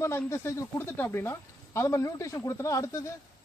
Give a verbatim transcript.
நான் இந்த ஸ்டேஜில் கொடுத்துட்டேன் அப்படின்னா அது மாதிரி நியூட்ரிஷன் கொடுத்தனா அடுத்தது